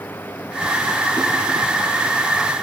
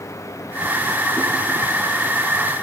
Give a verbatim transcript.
(no speech)